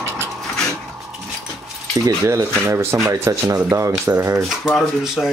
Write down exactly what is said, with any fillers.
She get jealous whenever somebody touch another dog instead of her. Bro, I don't do the same.